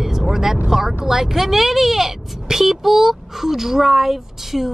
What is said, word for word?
or that park like an idiot. People who drive to